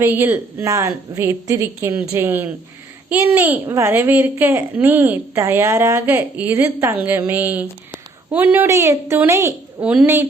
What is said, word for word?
பையில் நான் வைத்திருக்கின்றேன். என்னை வரவேற்க நீ தயாராக இரு தங்கமே. உன்னுடைய துணை உன்னை